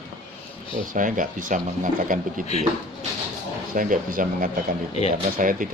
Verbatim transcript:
Oh, saya nggak bisa mengatakan begitu ya. Saya nggak bisa mengatakan itu yeah. karena saya tidak